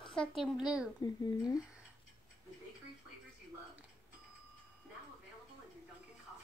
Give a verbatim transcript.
something blue. Mm-hmm. The bakery flavors you love, now available in your Dunkin' Coffee.